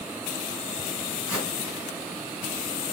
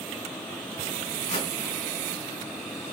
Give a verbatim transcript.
(no speech)